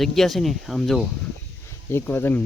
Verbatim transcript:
જગ્યા છે ને આમ જુઓ, એક વાર તમે